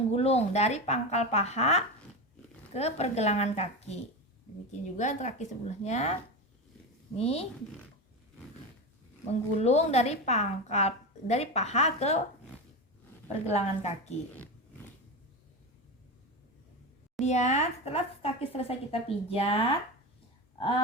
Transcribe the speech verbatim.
Gulung dari pangkal paha ke pergelangan kaki. Bikin juga kaki sebelahnya. Nih. Menggulung dari pangkal dari paha ke pergelangan kaki. Kemudian setelah kaki selesai kita pijat,